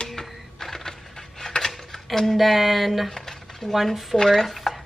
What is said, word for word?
And then one fourth